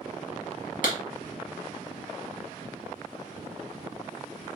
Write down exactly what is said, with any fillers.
(no speech)